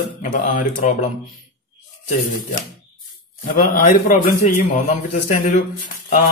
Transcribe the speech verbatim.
അപ്പൊ ആ ഒരു പ്രോബ്ലം ചെയ്ത് വെക്കാം. അപ്പൊ ആ ഒരു പ്രോബ്ലം ചെയ്യുമ്പോൾ നമുക്ക് ജസ്റ്റ് അതിന്റെ ഒരു